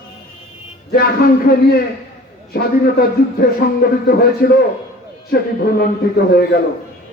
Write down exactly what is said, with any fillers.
যে আকাঙ্ক্ষা নিয়ে স্বাধীনতা যুদ্ধে সংগঠিত হয়েছিল সেটি ভুলণ্ঠিত হয়ে গেল।